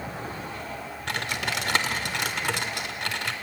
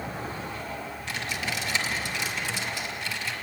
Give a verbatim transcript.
(no speech)